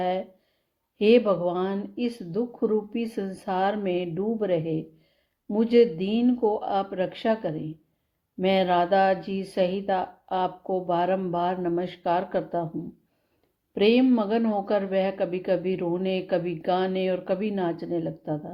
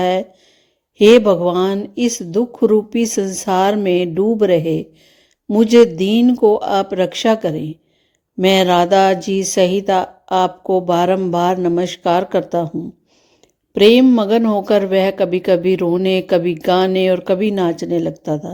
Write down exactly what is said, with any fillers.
है। हे भगवान, इस दुख रूपी संसार में डूब रहे मुझे दीन को आप रक्षा करें। मैं राधा जी सहित आपको बारंबार नमस्कार करता हूँ। प्रेम मगन होकर वह कभी कभी रोने, कभी गाने और कभी नाचने लगता था।